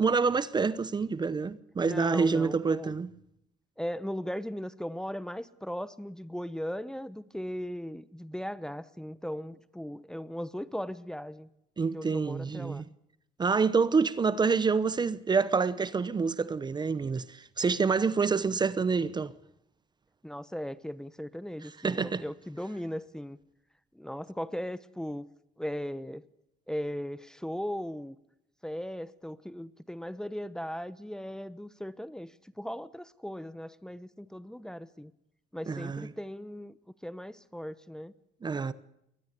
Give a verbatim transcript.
morava mais perto, assim, de B H, mais não, na região não, metropolitana. É, no lugar de Minas que eu moro é mais próximo de Goiânia do que de B H, assim. Então, tipo, é umas oito horas de viagem. Entendi. De onde eu moro até lá. Ah, então tu, tipo, na tua região, vocês... Eu ia falar em questão de música também, né, em Minas. Vocês têm mais influência, assim, do sertanejo, então? Nossa, é que é bem sertanejo, assim. É o que domina, assim. Nossa, qualquer, tipo, é, é show, festa, o que, o que tem mais variedade é do sertanejo. Tipo, rola outras coisas, né? Acho que mais isso em todo lugar, assim. Mas sempre ah. tem o que é mais forte, né? Ah,